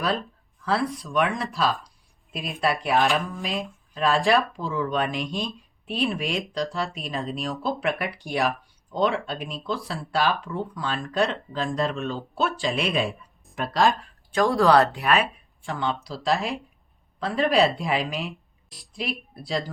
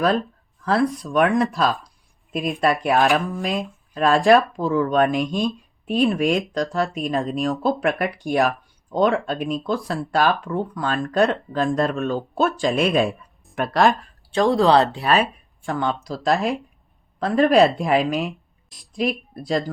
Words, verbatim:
केवल हंस वर्ण था। त्रेता के आरंभ में राजा पुरूरवा ने ही तीन वेद तथा तीन अग्नियों को प्रकट किया और अग्नि को संताप रूप मानकर गंधर्व लोक को चले गए। इस प्रकार चौदहवां अध्याय समाप्त होता है। पंद्रहवें अध्याय में स्त्री जद